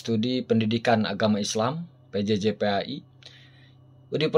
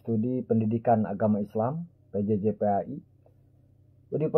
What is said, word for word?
Studi Pendidikan Agama Islam P J J P A I.